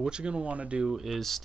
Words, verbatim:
What you're going to want to do is